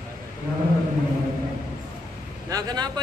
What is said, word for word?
Nah, kenapa